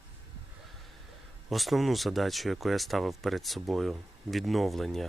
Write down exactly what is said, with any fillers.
Основну задачу, яку я ставив перед собою – відновлення